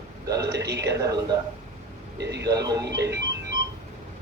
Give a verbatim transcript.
ਗੱਲ ਤੇ ਠੀਕ ਕਹਿੰਦਾ ਬੰਦਾ, ਇਹਦੀ ਗੱਲ ਮੰਨਣੀ ਚਾਹੀਦੀ।